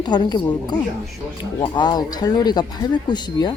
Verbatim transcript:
다른 게 뭘까? 와우, 칼로리가 팔백구십이야?